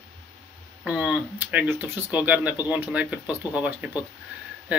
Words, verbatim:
Jak już to wszystko ogarnę, podłączę najpierw pastucha właśnie pod